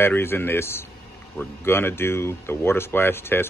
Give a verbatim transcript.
batteries in this. We're gonna do the water splash test